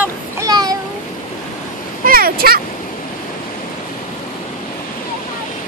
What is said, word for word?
Hello. Hello, chap.